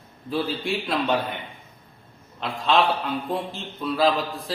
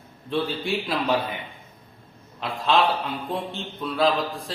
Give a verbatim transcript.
जो repeat number हैं, अर्थात अंकों की पुनरावृत्ति से